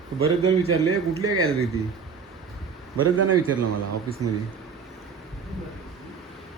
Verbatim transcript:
बरेच जण विचारले कुठली आहे गॅलरी ती, बरेच जण विचारलं मला ऑफिसमध्ये.